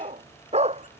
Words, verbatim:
(no speech)